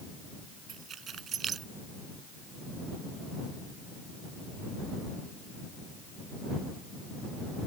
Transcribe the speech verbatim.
(no speech)